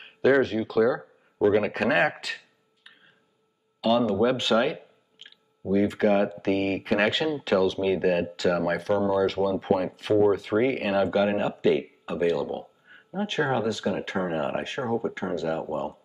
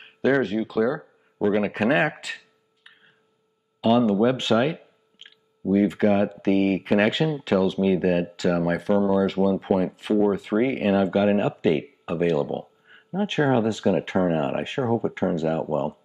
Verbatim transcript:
There's uClear. We're going to connect on the website. We've got the connection, tells me that uh, my firmware is one point four three, and I've got an update available. Not sure how this is going to turn out. I sure hope it turns out well.